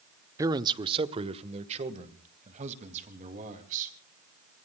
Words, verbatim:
Parents were separated from their children, and husbands from their wives.